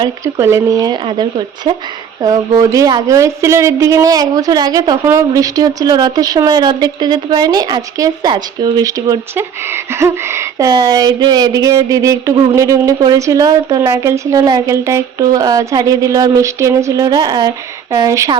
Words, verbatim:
একটু কোলে নিয়ে আদর করছে। তো বৌদি আগেও এসেছিল ঋদ্ধিকে নিয়ে এক বছর আগে, তখনও বৃষ্টি হচ্ছিল, রথের সময় রথ দেখতে যেতে পারেনি। আজকে এসছে, আজকেও বৃষ্টি পড়ছে। এদিকে দিদি একটু ঘুগনি টুগনি করেছিল, তো নারকেল ছিল, নারকেলটা একটু ছাড়িয়ে দিল, আর মিষ্টি এনেছিল ওরা, আর সাপ